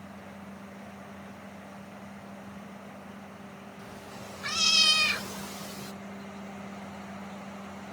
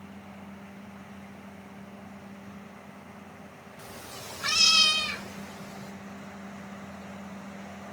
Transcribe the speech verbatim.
(no speech)